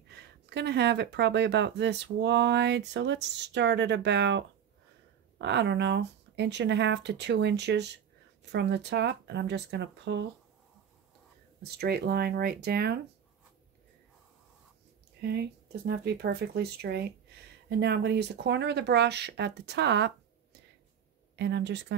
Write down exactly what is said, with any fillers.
I'm going to have it probably about this wide. So let's start at about, I don't know, inch and a half to two inches from the top. And I'm just going to pull a straight line right down. Okay, doesn't have to be perfectly straight. And now I'm going to use the corner of the brush at the top, and I'm just going